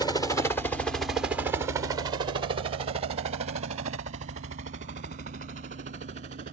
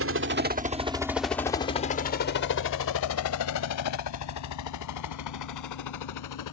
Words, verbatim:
(no speech)